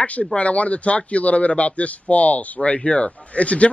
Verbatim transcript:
Actually, Brian, I wanted to talk to you a little bit about this falls right here. It's a different